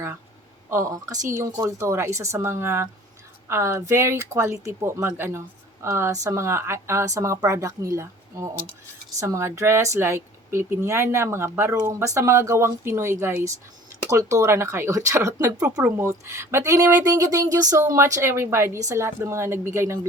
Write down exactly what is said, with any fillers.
Oo, kasi yung Kultura isa sa mga uh, very quality po mag ano uh, sa mga uh, sa mga product nila. Oo. Sa mga dress like Filipiniana, mga barong, basta mga gawang Pinoy, guys. Kultura na kayo. Charot, nagpo-promote. But anyway, thank you, thank you so much everybody sa lahat ng mga nagbigay ng